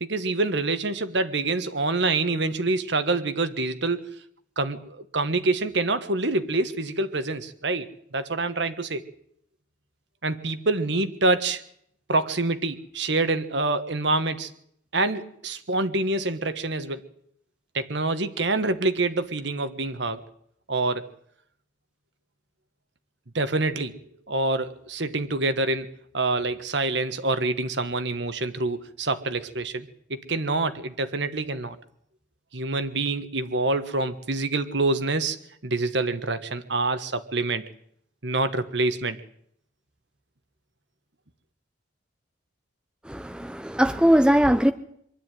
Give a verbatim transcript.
because even relationship that begins online eventually struggles because digital com- communication cannot fully replace physical presence, right? That's what I'm trying to say. And people need touch, proximity, shared in, uh, environments, and spontaneous interaction as well. Technology can replicate the feeling of being hugged, or definitely, or sitting together in uh, like silence, or reading someone emotion through subtle expression. It cannot, it definitely cannot. Human being evolved from physical closeness. Digital interaction are supplement, not replacement. Of course, I agree.